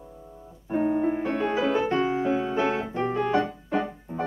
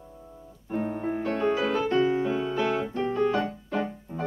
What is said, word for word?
(no speech)